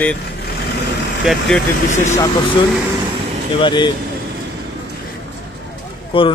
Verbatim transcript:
প্যাট্রিয়টের বিশেষ আকর্ষণ এবারে